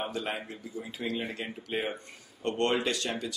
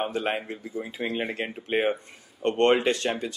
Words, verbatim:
Down the line, we'll be going to England again to play a, a World Test Championship.